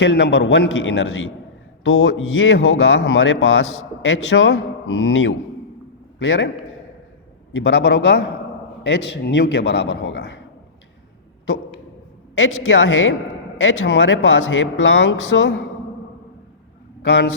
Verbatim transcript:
Scale number one की energy. तो ये होगा हमारे पास एच न्यू, क्लियर है, ये बराबर होगा एच न्यू के बराबर होगा। तो एच क्या है, एच हमारे पास है प्लांक्स कांस्टेंट